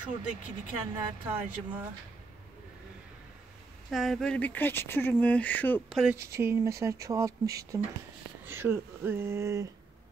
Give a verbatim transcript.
Şuradaki dikenler tacımı. Yani böyle birkaç türümü, şu para çiçeğini mesela çoğaltmıştım. Şu e,